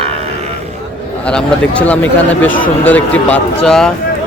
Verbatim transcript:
আর আমরা দেখছিলাম এখানে বেশ সুন্দর একটি বাচ্চা